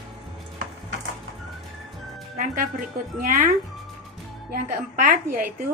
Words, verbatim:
Langkah berikutnya yang keempat yaitu